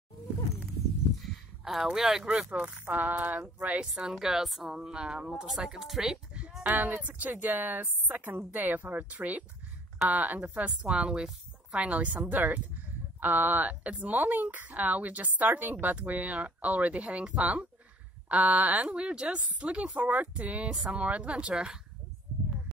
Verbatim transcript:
Uh, we are a group of uh, boys and girls on a motorcycle trip, and it's actually the second day of our trip, uh, and the first one with finally some dirt. Uh, it's morning, uh, we're just starting, but we are already having fun, uh, and we're just looking forward to some more adventure.